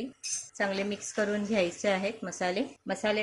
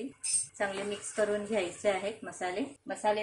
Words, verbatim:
चांगले मिक्स करून घ्यायचे आहेत मसाले मसाले